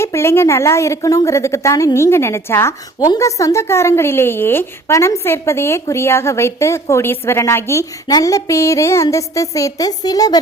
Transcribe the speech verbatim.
பிள்ளைங்க நல்லா இருக்கணுங்கிறதுக்கு தானே நீங்க நினைச்சா உங்க சொந்தக்காரங்களிலேயே பணம் சேர்ப்பதையே குறியாக வைத்து கோடீஸ்வரனாகி நல்ல பேரு அந்தஸ்து சேர்த்து சில